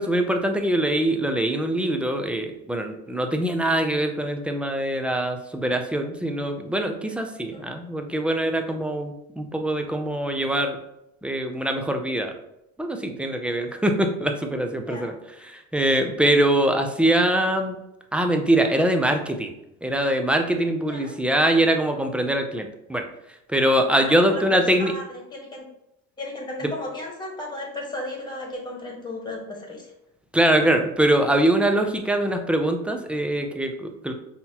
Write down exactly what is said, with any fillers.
súper importante que yo leí, lo leí en un libro, eh, bueno, no tenía nada que ver con el tema de la superación, sino, bueno, quizás sí, ¿ah? Porque bueno, era como un poco de cómo llevar eh, una mejor vida. Bueno, sí, tiene que ver con la superación personal. Eh, pero hacía, ah, mentira, era de marketing, era de marketing y publicidad y era como comprender al cliente. Bueno, pero ah, yo adopté Bueno, una entonces técnica... uno tiene que, tiene que entender cómo piensan para poder persuadirlos a que compren tu producto o servicio. Claro, claro, pero había una lógica de unas preguntas eh, que, que